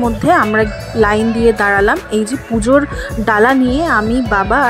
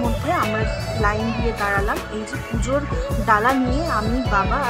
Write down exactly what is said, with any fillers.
মধ্যে আমরা লাইন দিয়ে দাঁড়ালাম। এই যে পুজোর ডালা নিয়ে আমি, বাবা